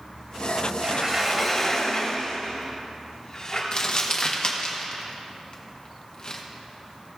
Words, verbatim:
(no speech)